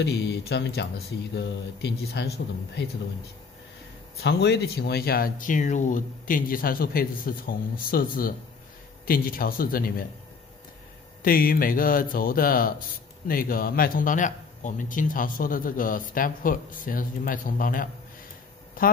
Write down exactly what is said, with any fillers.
这里专门讲的是一个电机参数怎么配置的问题。常规的情况下，进入电机参数配置是从设置电机调试这里面，对于每个轴的那个脉冲当量，我们经常说的这个 step per 实际上是脉冲当量。